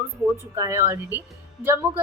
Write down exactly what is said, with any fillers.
हो चुका है ऑलरेडी। जम्मू